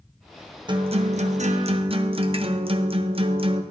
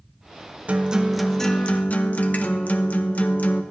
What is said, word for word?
(no speech)